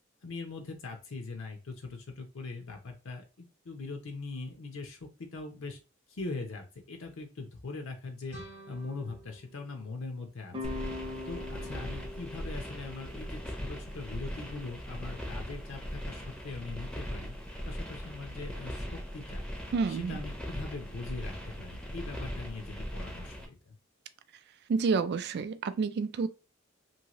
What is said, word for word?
আমি এর মধ্যে চাচ্ছি যে না একটু ছোট, ছোট করে ব্যাপারটা একটু বিরতি নিয়ে নিজের শক্তিটাও বেশ ক্ষীণ হয়ে যাচ্ছে। এটাকে একটু ধরে রাখার যে আ মনোভাবটা সেটাও না মনের মধ্যে আছে। তো আচ্ছা আমি কিভাবে আসলে আমার এই যে ছোট, ছোট বিরতিগুলো আমার কাজের চাপ থাকা সত্ত্বেও আমি নিতে পারি। পাশাপাশি আমার যে আ শক্তিটা হুম। সেটা আমি কিভাবে বজিয়ে রাখতে পারি? এই ব্যাপারটা নিয়ে যদি পরামর্শ দিতেন। জি, অবশ্যই। আপনি কিন্তু